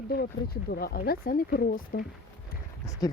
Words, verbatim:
Чудова, причудова, але це не просто. Скільки